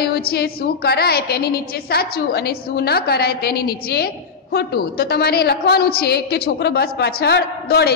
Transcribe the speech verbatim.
છે શું કરાય તેની નીચે સાચું અને શું ન કરાય તેની નીચે ખોટું. તો તમારે લખવાનું છે કે છોકરો બસ પાછળ દોડે